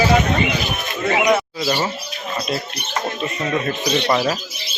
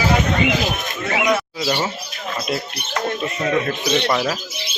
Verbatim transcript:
দেখো হাটে একটি কত সুন্দর হেডসেটের পায়রা।